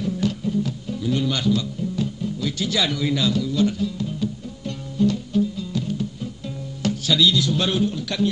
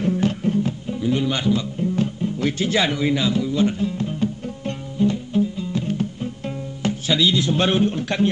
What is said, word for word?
min wulmata makko o wi tijjani o winama o wi wonata saɗa yiiɗi so mbarodi on kaɓi